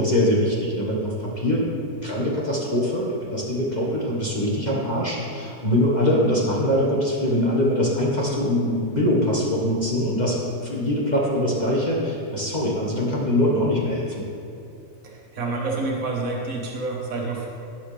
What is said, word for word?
Sehr, sehr wichtig. Wenn auf Papier, kranke Katastrophe, wenn das Ding geklaut wird, dann bist du richtig am Arsch. Und wenn du alle, und das machen leider Gottes viele, wenn alle das einfachste Billo-Passwort nutzen und das für jede Plattform das gleiche, sorry, also dann kann man den Leuten auch nicht mehr helfen. Ja, man öffnet quasi direkt die Tür, sag ich auf